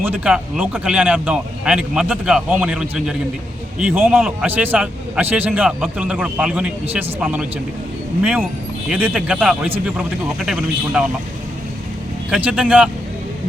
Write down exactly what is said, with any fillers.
ముదిక లోక కళ్యాణార్థం ఆయనకి మద్దతుగా హోమం నిర్వహించడం జరిగింది. ఈ హోమంలో అశేష అశేషంగా భక్తులందరూ కూడా పాల్గొని విశేష స్పందన వచ్చింది. మేము ఏదైతే గత వైసీపీ ప్రభుత్వకి ఒకటే వినిపించుకుంటా ఉన్నాం, ఖచ్చితంగా